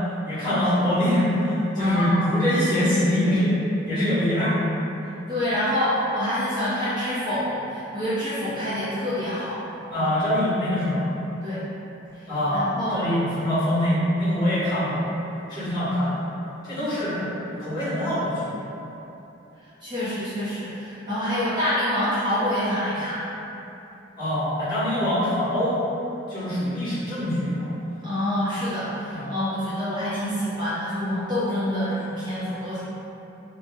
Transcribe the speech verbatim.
也看了好多遍，就是读这些心里也是也是有一点儿。对，然后我还很喜欢看《知否》，我觉得《知否》拍的也特别好。啊，张译那个是吗？对，然啊，后张译《风招风》那个那个我也看过，是挺好看的。这都是口碑很好的剧。确实确实，然后还有《大明王朝》，我也很爱看。哦，哎，《大明王朝》就是属于历史正剧嘛。哦，是的，嗯，我觉得我还挺喜欢的，就是那种斗争的这种片子，我都